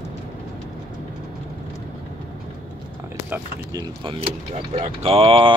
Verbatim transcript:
Aí tá pedindo pra mim entrar pra cá.